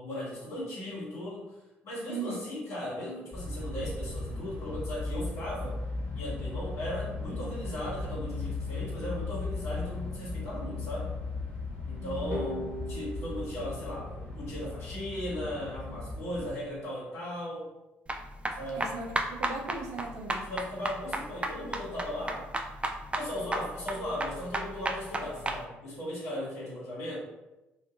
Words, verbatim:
morar estudante e tudo. Mas mesmo Uhum. assim, cara, mesmo, tipo assim, sendo dez pessoas e tudo, pelo menos a que eu ficava, minha do meu irmão, era muito organizada, cada um de um jeito diferente, mas era muito organizada e todo mundo se respeitava muito, sabe? Então, tipo, todo mundo tinha, sei lá, o dia da faxina, arrumar as coisas, a regra tal e tal. Porque senão fica bagunça, né, também. Senão fica bagunça, mas todo mundo tava lá. Só zoava, só zoava, mas todo mundo lá pra estudar, sabe? Principalmente a galera que é de alojamento.